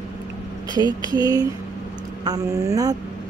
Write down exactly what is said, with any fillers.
cakey. I'm not